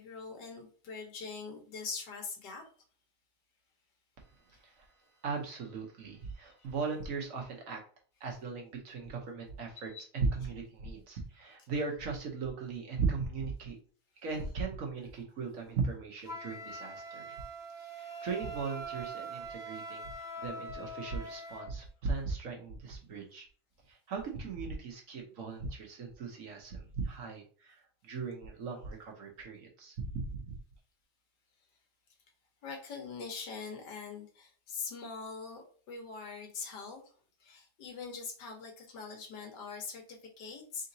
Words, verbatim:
role in bridging this trust gap? Absolutely. Volunteers often act as the link between government efforts and community needs. They are trusted locally and communicate can, can communicate real-time information during disasters. Training volunteers and integrating them into official response plans strengthen this bridge. How can communities keep volunteers' enthusiasm high during long recovery periods? Recognition and small rewards help. Even just public acknowledgement or certificates